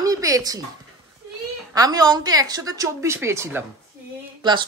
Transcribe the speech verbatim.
আমি পেয়েছি, আমি অঙ্কে একশোতে চব্বিশ পেয়েছিলাম ক্লাস